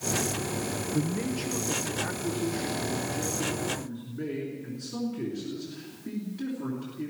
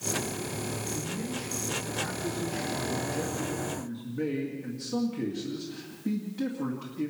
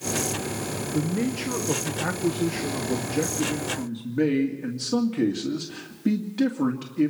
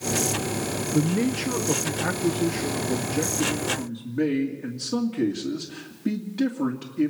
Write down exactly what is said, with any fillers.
The nature of the acquisition of objective truth may, in some cases, be different in